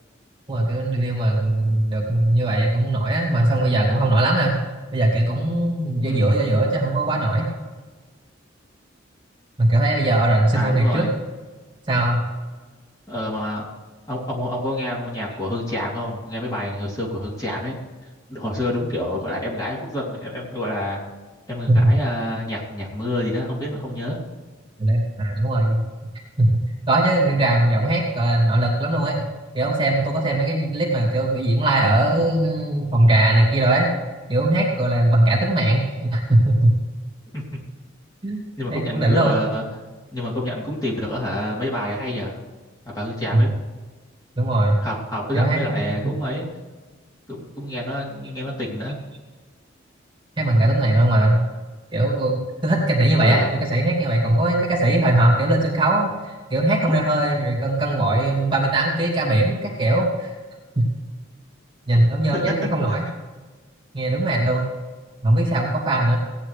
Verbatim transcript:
Đúng rồi, kiểu review mà được như vậy cũng nổi á, mà xong bây giờ cũng không nổi lắm nè, bây giờ kiểu cũng giữa giữa giữa giữa chứ không có quá nổi. Mình kiểu thấy bây giờ order xin À, đúng đi rồi. trước. Sao? Ờ, mà ông ông ông có nghe nhạc của Hương Tràm không? Nghe mấy bài hồi xưa của Hương Tràm ấy. Hồi xưa đúng kiểu gọi là em gái quốc dân, em, em gọi là em gái à, nhạc nhạc mưa gì đó không biết, không nhớ. Đấy, à, đúng rồi, có chứ, Hương Tràm giọng hát gọi là nội lực lắm luôn ấy. Kiểu ông xem, tôi có xem mấy cái clip mà kiểu biểu diễn live ở phòng trà này kia rồi ấy, kiểu hát gọi là bằng cả tính mạng. Nhưng mà Thấy công cũng nhận đỉnh kiểu luôn. ờ, nhưng mà công nhận cũng tìm được hả mấy bài hay nhỉ. À, bà Hương Ừ, Tràm ấy đúng rồi, học học cái kiểu giọng hát, với lại cũng ấy, cũng, cũng nghe nó nghe nó tình nữa. hát bằng cả tính mạng không mà, kiểu tôi thích ca sĩ như vậy á, ca sĩ hát như vậy. Còn có cái ca sĩ hồi hộp kiểu lên sân khấu kiểu hát không ra hơi, rồi cân cân bội ba mươi tám ký ca biển các kiểu, nhìn nó nhơ nhác không nổi, nghe đúng màn luôn, mà không biết sao có fan nữa.